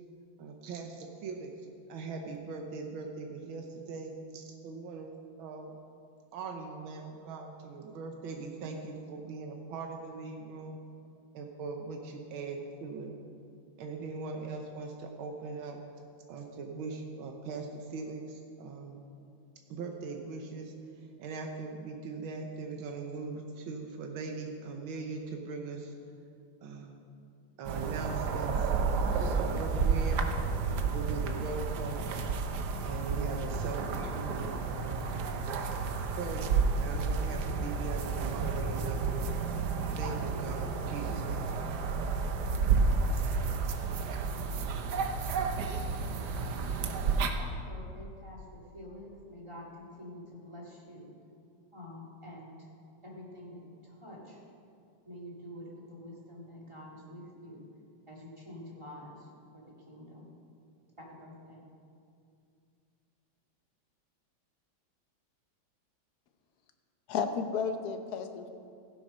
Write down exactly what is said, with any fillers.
uh, Pastor Felix a happy birthday. His birthday was yesterday. So we want to uh, honor you, man, of God, to your birthday. We thank you for being a part of the lead room and for what you add to it. And if anyone else wants to open up uh, to wish uh, Pastor Felix uh, birthday wishes, and after we do that, then we're going to move to for Lady Amelia to bring us uh, our announcements. So we're going to roll call, and we have a celebration. So I'm going to have to be there for thank you, God, Jesus. God continue to bless you, um, and everything that you touch, may you do it with the wisdom that God is with you as you change lives for the kingdom. Happy birthday. Happy birthday, Pastor